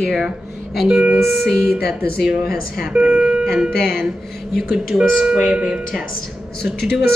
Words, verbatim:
here, and you will see that the zero has happened. And then you could do a square wave test. So to do a